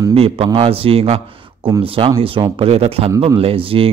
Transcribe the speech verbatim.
mi panga zinga kum sang hi som pare ta thlan non le zing